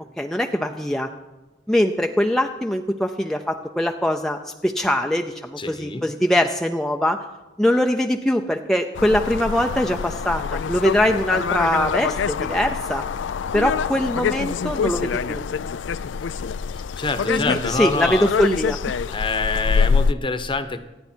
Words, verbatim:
Okay, non è che va via. Mentre quell'attimo in cui tua figlia ha fatto quella cosa speciale, diciamo così, Sì. così diversa e nuova, non lo rivedi più perché quella prima volta è già passata. Lo vedrai in un'altra veste, diversa, però quel momento non lo vedi più. Certo, certo, no, Sì, la no, vedo follia. è molto interessante